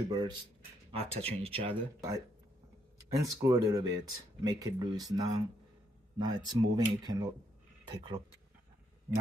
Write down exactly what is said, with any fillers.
birds are touching each other. I unscrew a little bit, make it loose. Now, now it's moving. You can look, take a look.